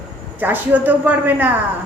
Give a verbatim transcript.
চাষি হতেও পারবে না।